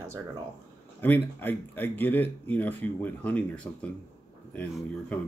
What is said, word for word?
hazard at all. I mean, I, I get it, you know, if you went hunting or something and you were coming